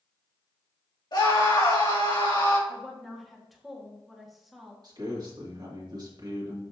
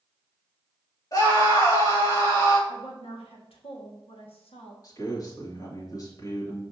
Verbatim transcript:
I would not have told what I saw. Scarcely. Have you disappeared in